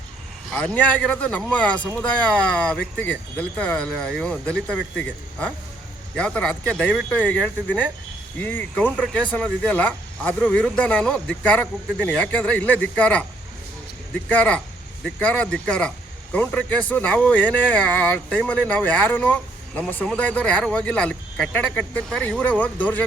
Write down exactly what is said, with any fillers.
ಅನ್ಯಾಯ ಆಗಿರೋದು ನಮ್ಮ ಸಮುದಾಯ ವ್ಯಕ್ತಿಗೆ, ದಲಿತ ದಲಿತ ವ್ಯಕ್ತಿಗೆ. ಯಾವ ಥರ, ಅದಕ್ಕೆ ದಯವಿಟ್ಟು ಈಗ ಹೇಳ್ತಿದ್ದೀನಿ, ಈ ಕೌಂಟ್ರ್ ಕೇಸ್ ಅನ್ನೋದು ಇದೆಯಲ್ಲ, ಅದ್ರ ವಿರುದ್ಧ ನಾನು ಧಿಕ್ಕಾರ ಕೂಗ್ತಿದ್ದೀನಿ. ಯಾಕೆಂದರೆ ಇಲ್ಲೇ ಧಿಕ್ಕಾರ ಧಿಕ್ಕಾರ ಧಿಕ್ಕಾರ ಧಿಕ್ಕಾರ ಕೌಂಟ್ರ್ ಕೇಸು. ನಾವು ಏನೇ ಆ ಟೈಮಲ್ಲಿ ನಾವು ಯಾರೂ ನಮ್ಮ ಸಮುದಾಯದವ್ರು ಯಾರೂ ಹೋಗಿಲ್ಲ. ಅಲ್ಲಿ ಕಟ್ಟಡ ಕಟ್ತಿರ್ತಾರೆ, ಇವರೇ ಹೋಗಿ ದೌರ್ಜನ್ಯ